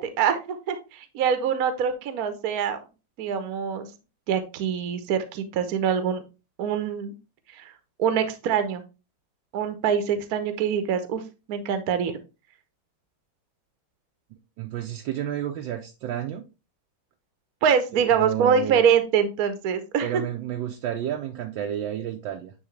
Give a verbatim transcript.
Ah, y algún otro que no sea, digamos, de aquí cerquita, sino algún, un, un extraño, un país extraño que digas, uff, me encantaría. Pues es que yo no digo que sea extraño, Pues, digamos, como pero, diferente, entonces. pero me, me gustaría, me encantaría ir a Italia.